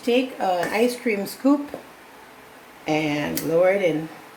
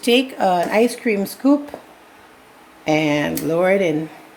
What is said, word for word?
Take an ice cream scoop and lower it in.